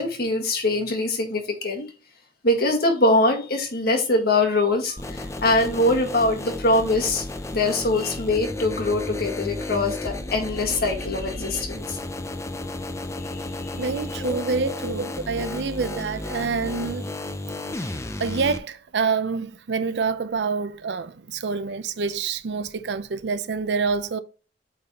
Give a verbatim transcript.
feels strangely significant because the bond is less about roles and more about the promise their souls made to grow together across the endless cycle of existence. Very true, very true. I agree with that. And uh, yet, um, when we talk about um, soulmates, which mostly comes with lesson, there are also